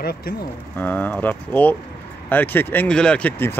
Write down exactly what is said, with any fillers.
Arap değil mi o? Ha, Arap. O erkek, en güzel erkek diyeyim sana.